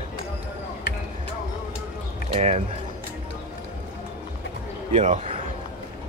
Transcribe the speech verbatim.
And, you know,